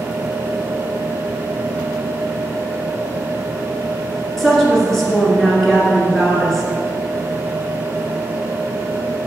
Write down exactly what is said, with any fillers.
Such was the storm now gathering about us.